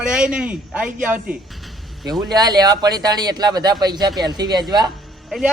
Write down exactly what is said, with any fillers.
નહીં આવી ગયા હતી એવું લેવા લેવા પડી તાણી એટલા બધા પૈસા પહેલથી વેચવા